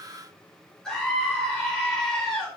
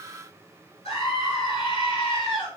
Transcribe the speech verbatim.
(no speech)